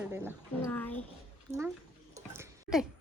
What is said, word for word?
नाही